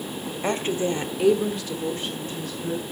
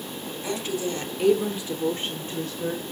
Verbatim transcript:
After that, Abram's devotion to his